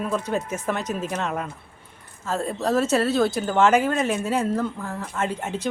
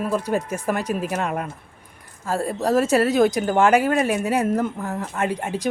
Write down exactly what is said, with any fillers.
കുറച്ച് വ്യത്യസ്തമായി ചിന്തിക്കുന്ന ആളാണ്. അത് അതുപോലെ ചിലർ ചോദിച്ചിട്ടുണ്ട്, വാടക വീടല്ലേ എന്തിനാ എന്നും അടി അടിച്ച്